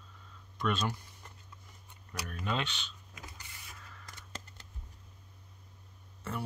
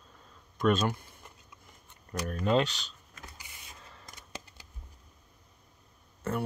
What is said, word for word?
prism. Very nice.